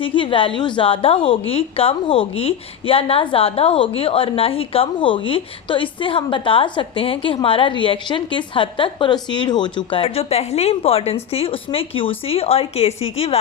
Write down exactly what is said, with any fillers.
की वैल्यू ज़्यादा होगी, कम होगी या ना ज़्यादा होगी और ना ही कम होगी, तो इससे हम बता सकते हैं कि हमारा रिएक्शन किस हद तक प्रोसीड हो चुका है। और जो पहले इंपॉर्टेंस थी उसमें क्यूसी और केसी की